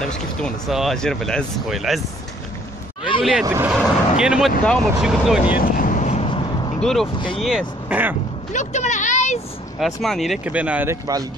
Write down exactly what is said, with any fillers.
باش كيف تونس اجي بالعز خويا العز يا الولاد. كاين موت هاوما باش يقتلوني ندورو في كياس. نكتب انا عايز اسمعني ركب انا راكب على